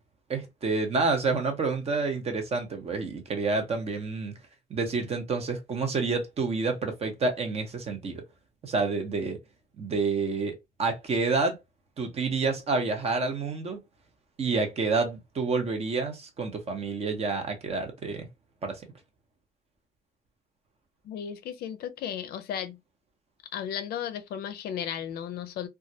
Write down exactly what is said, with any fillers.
Este, nada, o sea, es una pregunta interesante, pues, y quería también decirte entonces cómo sería tu vida perfecta en ese sentido. O sea, de, de, de a qué edad tú te irías a viajar al mundo y a qué edad tú volverías con tu familia ya a quedarte para siempre. Y es que siento que, o sea, hablando de forma general, ¿no? No solo